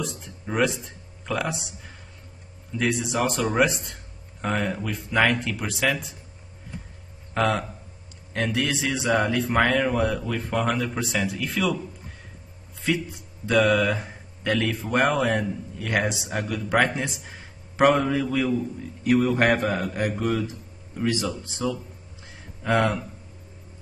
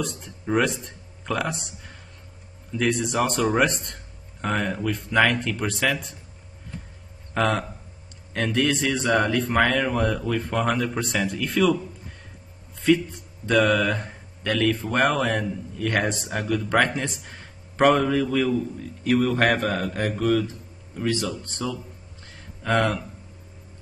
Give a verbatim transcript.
Rust class. This is also Rust uh, with ninety percent, uh, and this is a LeafMiner with one hundred percent. If you fit the the leaf well and it has a good brightness, probably will you will have a, a good result. So uh,